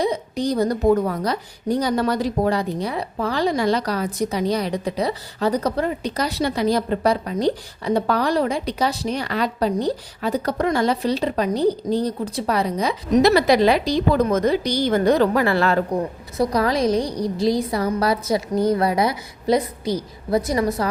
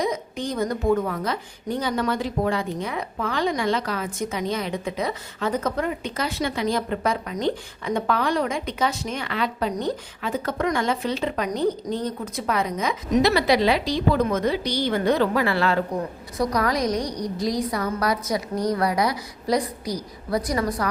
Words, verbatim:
Tea வந்து போடுவாங்க. நீங்கள் அந்த மாதிரி போடாதீங்க. பாலை நல்லா காய்ச்சி தனியாக எடுத்துட்டு அதுக்கப்புறம் டிகாஷனை தனியாக ப்ரிப்பேர் பண்ணி அந்த பாலோட டிகாஷனையும் ஆட் பண்ணி அதுக்கப்புறம் நல்லா ஃபில்டர் பண்ணி நீங்கள் குடிச்சு பாருங்கள். இந்த மெத்தடில் டீ போடும்போது டீ வந்து ரொம்ப நல்லாயிருக்கும். ஸோ காலையிலே இட்லி, சாம்பார், சட்னி, வடை ப்ளஸ் டீ வச்சு நம்ம